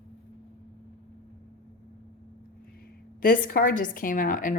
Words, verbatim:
This card just came out in